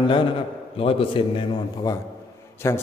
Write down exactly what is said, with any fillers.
แล้วนะครับร้อยเปอร์เซ็นต์แน่นอนเพราะว่า